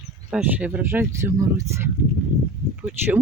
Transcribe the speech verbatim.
Перший врожай в цьому році. Почому?